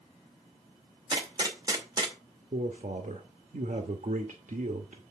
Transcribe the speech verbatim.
Poor father, you have a great deal to